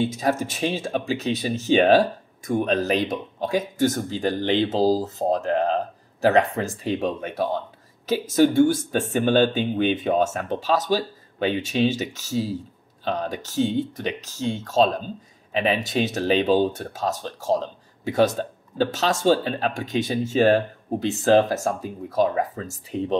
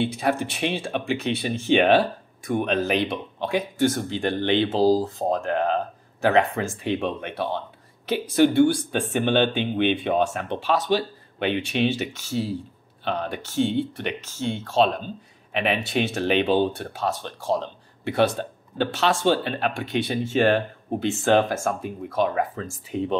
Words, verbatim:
You have to change the application here to a label. Okay, this will be the label for the, the reference table later on. Okay, so do the similar thing with your sample password, where you change the key, uh, the key to the key column, and then change the label to the password column, because the, the password and application here will be served as something we call a reference table.